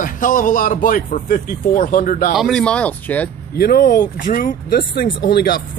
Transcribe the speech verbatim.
A hell of a lot of bike for fifty-four hundred dollars. How many miles, Chad? You know, Drew, this thing's only got